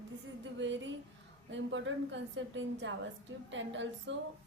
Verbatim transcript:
This is the very important concept in JavaScript, and also